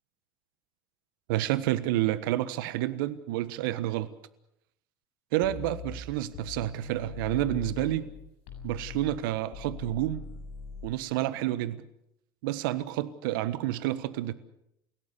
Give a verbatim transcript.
انا شايف ال- ال- كلامك صح جدا وما قلتش اي حاجه غلط. ايه رايك بقى في برشلونه ذات نفسها كفرقه؟ يعني انا بالنسبه لي برشلونه كخط هجوم ونص ملعب حلوه جدا، بس عندكم خط عندكم مشكله في خط الدفاع.